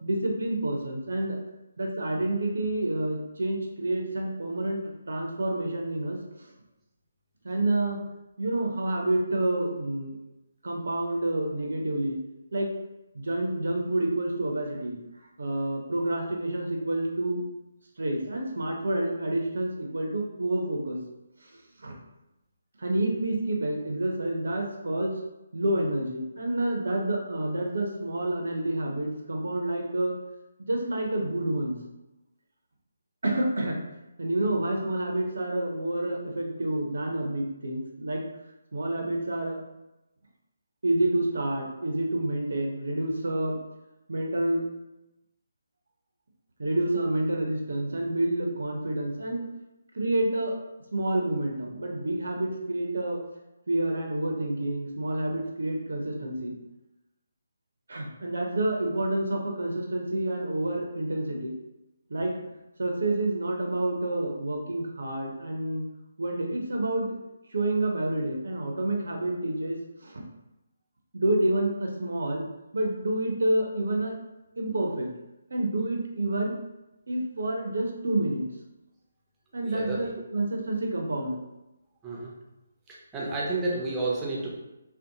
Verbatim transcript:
disciplined persons, and that's identity uh, change creates an permanent transformation in us. And uh, you know how habit uh, mm, compound uh, negatively, like junk, junk food equals to obesity, uh, procrastination is equal to stress, and smartphone ad- addiction is equal to poor focus. And if we skip e- exercise, that's called low energy, and uh, that the uh, that's the small unhealthy habits compound like uh, just like a good ones. And you know why small habits are uh, more uh, effective than uh, big things, like small habits are uh, easy to start, easy to maintain, reduce uh, mental reduce uh, mental resistance, and build confidence, and create a small momentum. But big habits create a fear and overthinking. Small habits create consistency, and that's the importance of a consistency and over intensity. Like success is not about uh, working hard and one day, it's about showing up every day. And atomic habit teaches, do it even a small, but do it uh, even a imperfect, and do it even if for just two minutes. And Yeah, that's the that's consistency compound. Mhm. And I think that we also need to